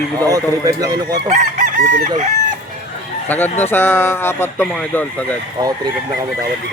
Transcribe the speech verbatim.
Oo, three five lang kinukuha to. Dito ligaw. Sagad na sa apat to mga idol, sagad. Oo, three five na kamutawad dito.